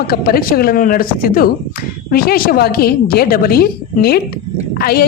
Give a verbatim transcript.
ಪರೀಕ್ಷೆಗಳನ್ನು ನಡೆಸುತ್ತಿದ್ದು ವಿಶೇಷವಾಗಿ J double E, neat, I I